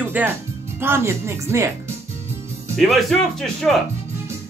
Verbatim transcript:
Де пам'ятник зник? Івасюк чи що?